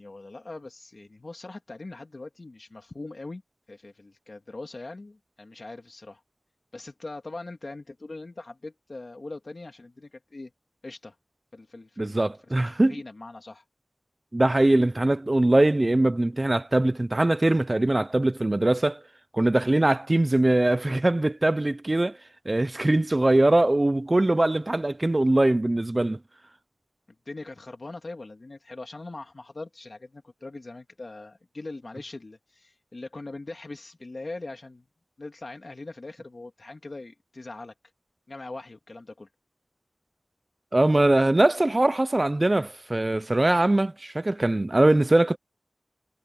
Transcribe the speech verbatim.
ولا لا، بس يعني هو الصراحه التعليم لحد دلوقتي مش مفهوم قوي في, في, في ال- كدراسه يعني. يعني مش عارف الصراحه. بس انت طبعا انت يعني انت بتقول ان انت حبيت آه، اولى وتانية عشان الدنيا كانت ايه، قشطه في ال- في ال- في ال- بالظبط. في الطحينه بمعنى صح. ده حقيقي، الامتحانات اونلاين يا اما بنمتحن على التابلت. امتحاننا ترم تقريبا على التابلت في المدرسه. كنا داخلين على التيمز م- في جنب التابلت كده، آه، سكرين صغيره، وكله بقى الامتحان اكنه اونلاين بالنسبه لنا. الدنيا كانت خربانه طيب ولا الدنيا كانت حلوه؟ عشان انا ما ما حضرتش الحاجات دي، انا كنت راجل زمان كده الجيل اللي معلش اللي, اللي كنا بنضح بس بالليالي عشان نطلع عين اهلنا في الاخر بامتحان كده تزعلك، جامع وحي والكلام ده كله. اه، ما أنا- نفس الحوار حصل عندنا في ثانويه عامه. مش فاكر، كان انا بالنسبه لي كنت